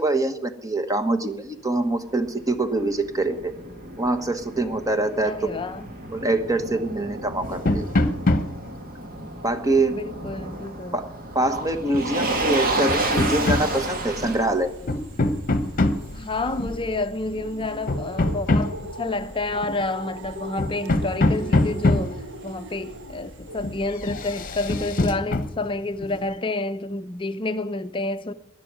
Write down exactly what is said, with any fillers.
वह यही बनती है रामोजी में, तो हम उस फिल्म सिटी को भी विजिट करेंगे। वहाँ अक्सर शूटिंग होता रहता है, तो अरे वाह। उन एक्टर से भी मिलने का मौका मिलेगा। बाकी बिल्कुल बिल्कुल। पा, पास में एक म्यूजियम भी है, क्या तुम्हें म्यूजियम जाना पसंद है, संग्रहालय? हाँ, मुझे म्यूजियम जाना अ, बहुत अच्छा लगता है। और अ, मतलब वहाँ पे हिस्टोरिकल चीज़ें जो वहाँ पे अ, सब यंत्र कभी कभी तो पुराने समय के जो रहते हैं जो देखने को मिलते हैं, सुन